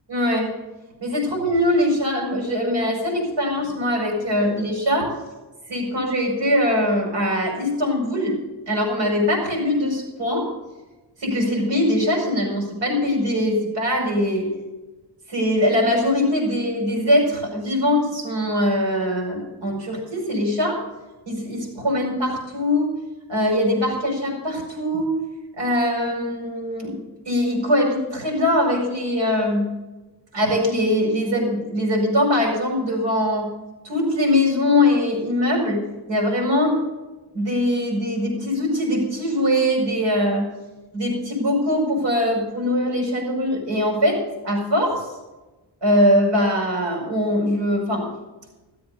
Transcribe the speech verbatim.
Ouais, mais c'est trop mignon les chats. Je mais la seule expérience moi avec, heu, les chats, c'est quand j'ai été, heu, à Istanbul. Alors on m'avait pas prévenu de ce point, c'est que c'est le pays des chats finalement, c'est pas le pays des c'est pas les c'est la majorité des des êtres vivants qui sont, heu, en Turquie, c'est les chats. Ils se ils se promènent partout, heu, il y a des parcs à chats partout, hem et ils cohabitent très bien avec les, heu, avec les les hab les habitants. Par exemple, devant toutes les maisons et immeubles, il y a vraiment des des des petits outils, des petits jouets, des, heu, des petits bocaux pour, heu, pour nourrir les chatouilles et en fait, à force, heu, bah, on je enfin